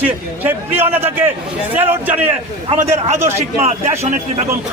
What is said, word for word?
সেই প্রিয় নেতাকে স্যালুট জানিয়ে আমাদের আদর্শিক মা দেশনেত্রী বেগম